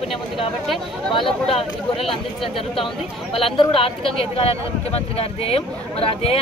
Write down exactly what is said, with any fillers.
పుణ్యం ఉంది కాబట్టి వాళ్ళకు కూడా ఈ గొర్రెలు అందించడం జరుగుతూ ఉంది. వాళ్ళందరూ కూడా ఆర్థికంగా ఎదగాలన్నది ముఖ్యమంత్రి గారి ధ్యేయం. మరి ఆ ధ్యేయం